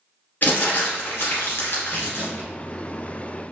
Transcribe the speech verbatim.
(no speech)